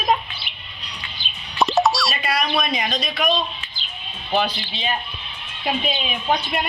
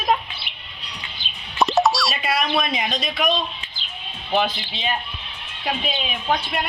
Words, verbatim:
એટલે કામ હોય નેનો દેખાવ પાંચ રૂપિયા કેમ તે પાંચ રૂપિયા